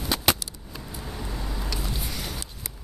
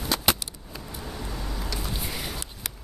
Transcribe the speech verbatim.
(no speech)